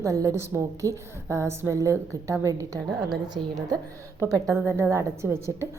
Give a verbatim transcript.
നല്ലൊരു smoky smell കിട്ടാൻ വേണ്ടിയിട്ടാണ് അങ്ങനെ ചെയ്യുന്നത്. അപ്പോൾ പെട്ടെന്ന് തന്നെ അത് അടച്ച് വെച്ചിട്ട്